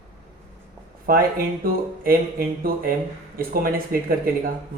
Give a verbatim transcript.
five into M into M, इसको मैंने split करके लिखा